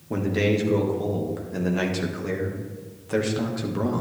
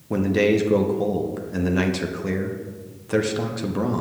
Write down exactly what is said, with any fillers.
When the days grow cold and the nights are clear, their stalks of bronze